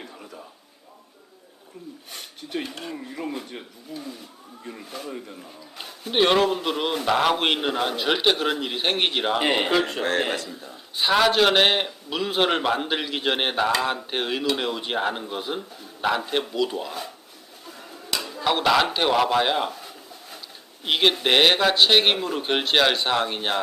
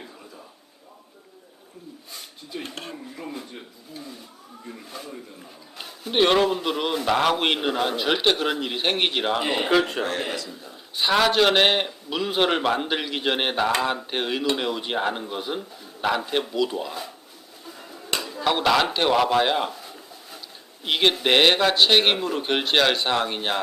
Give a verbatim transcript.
다르다. 그럼 진짜 이분 이러면 이제 누구 의견을 따라야 되나? 근데 여러분들은 나하고 있는 한 절대 그런 일이 생기질 않아. 네. 그렇죠. 네, 네. 맞습니다. 사전에 문서를 만들기 전에 나한테 의논해 오지 않은 것은 나한테 못 와. 하고 나한테 와봐야 이게 내가 책임으로 결제할 사항이냐